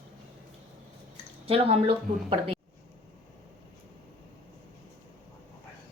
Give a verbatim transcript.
चलो हम लोग टूट पड़ते